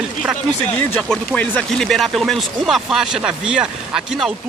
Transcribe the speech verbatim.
para conseguir, de acordo com eles aqui, liberar pelo menos uma faixa da via aqui na altura